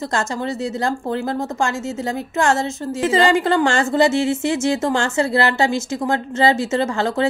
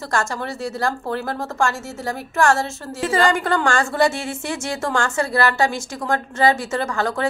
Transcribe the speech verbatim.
তো কাঁচামরিচ দিয়ে দিলাম, পরিমাণ মতো পানি দিয়ে দিলাম, একটু আদা রসুন দিয়ে দিলাম। আমি কোনো মাছগুলো দিয়ে দিচ্ছি, যেহেতু মাছের গ্রানটা মিষ্টি কুমড়ার ভিতরে ভালো করে